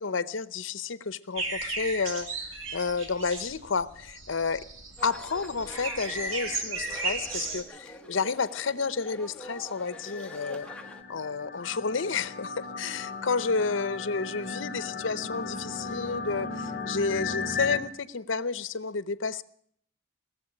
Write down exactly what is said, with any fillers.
On va dire difficiles que je peux rencontrer, heu heu, dans ma vie quoi. Heu, apprendre en fait à gérer aussi mon stress parce que j'arrive à très bien gérer le stress on va dire, heu, en en journée. Quand je je je vis des situations difficiles, heu, j'ai j'ai une sérénité qui me permet justement de dépasser